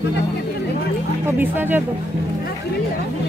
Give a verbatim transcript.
bisa aja tuh.